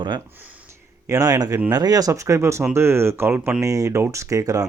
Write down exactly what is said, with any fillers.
போகிறேன். ஏன்னா எனக்கு நிறைய சப்ஸ்கிரைபர்ஸ் வந்து கால் பண்ணி டவுட்ஸ் கேட்குறாங்க.